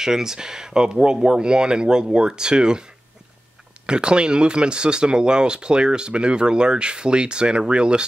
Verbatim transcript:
of World War One and World War Two. A clean movement system allows players to maneuver large fleets and a realistic